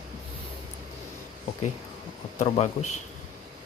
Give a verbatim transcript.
Oke, outer bagus.